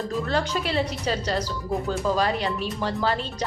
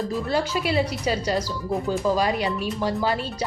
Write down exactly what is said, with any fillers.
दुर्लक्ष केल्याची चर्चा असून गोकुळ पवार यांनी मनमानी